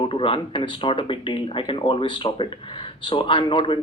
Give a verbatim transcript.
to run and it's not a big deal. I can always stop it. So I'm not going